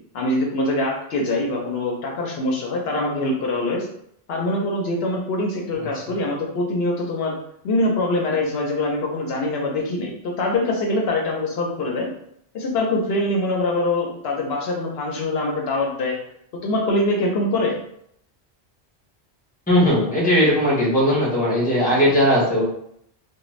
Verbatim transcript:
আমি যদি কোনো জায়গায় আটকে যাই বা কোনো টাকার সমস্যা হয় তারা আমাকে হেল্প করে অলওয়েজ। আর মনে করো যেহেতু আমরা কোডিং সেক্টরে কাজ করি, আমার তো প্রতিনিয়ত তোমার বিভিন্ন প্রবলেম অ্যারাইজ হয় যেগুলো আমি কখনো জানি না বা দেখি নাই, তো তাদের কাছে গেলে তারা এটা আমাকে সলভ করে দেয়। এছাড়া তার খুব ফ্রেন্ডলি, মনে করো আবারও তাদের বাসায় কোনো ফাংশন হলে আমাকে দাওয়াত দেয়। তো তোমার কলিগরা কিরকম করে? হম হম, এই যে এরকম আর কি বললাম না তোমার, এই যে আগের যারা আছে